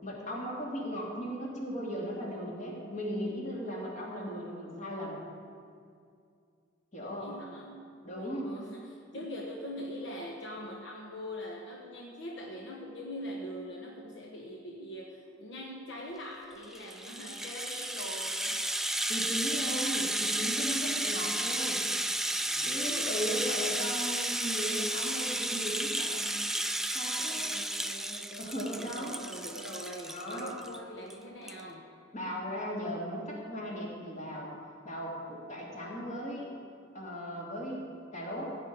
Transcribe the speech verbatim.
Mật ong nó có vị ngọt nhưng nó chưa bao giờ nó là đường hết. Mình nghĩ là mật ong là đường là mình sai lầm, hiểu Vậy không? hả? Đúng. Ủa, sao? Trước giờ tôi cứ nghĩ là cho mật ong vô là nó nhanh chết, tại vì nó cũng giống như là đường, là nó cũng sẽ bị bị nhanh cháy lại, làm cho lên rồi. Tí tí thôi, tí tí cho nó hết vị ngọt thôi. Chứ ừ là cho nhiều mật ong vô thì gì cũng vậy. Đó. Rồi, đó. Đó thì làm như thế nào? Bào ra, giờ mà muốn cắt hoa đẹp thì bào bào củ cải trắng với ờ, với cà rốt.